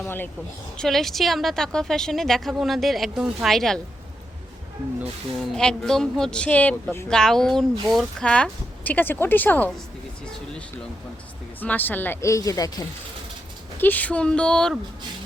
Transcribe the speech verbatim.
আসসালামু আলাইকুম, চলে এসেছি আমরা তাকওয়া ফ্যাশনে। দেখাবো ওনাদের একদম ভাইরাল নতুন একদম হচ্ছে গাউন বোরখা, ঠিক আছে, কোটি সহ মাশাআল্লাহ। এই যে দেখেন কি সুন্দর